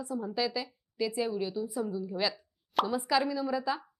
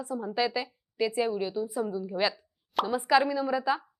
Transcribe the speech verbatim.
असं म्हणता येते तेच या व्हिडिओतून समजून घेऊयात। नमस्कार, मी नम्रता।